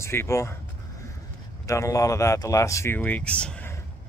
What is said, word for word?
people. Done a lot of that the last few weeks.